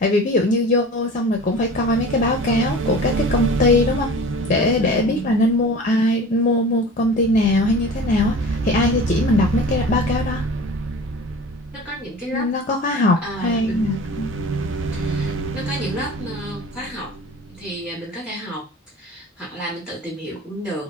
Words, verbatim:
Tại vì ví dụ như vô xong rồi cũng phải coi mấy cái báo cáo của các cái công ty đúng không, để để biết là nên mua ai, mua mua công ty nào hay như thế nào á, thì ai sẽ chỉ mình đọc mấy cái báo cáo đó. Nó có những cái lớp, nó có khóa học à, hay nó có những lớp khóa học thì mình có thể học hoặc là mình tự tìm hiểu cũng được.